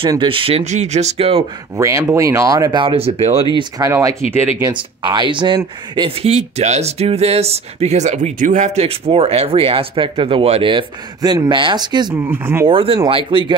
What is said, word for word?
Does Shinji just go rambling on about his abilities, kind of like he did against Aizen? If he does do this, because we do have to explore every aspect of the what if, then Mask is more than likely going